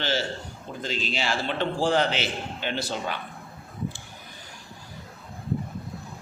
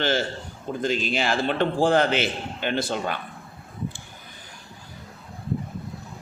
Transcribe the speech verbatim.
கொடுத்துருக்கீங்க, அது மட்டும் போதாதே என்று சொல்கிறான்.